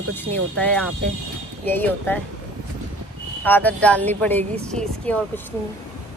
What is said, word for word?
कुछ नहीं होता है यहाँ पे, यही होता है, आदत डालनी पड़ेगी इस चीज़ की और कुछ नहीं।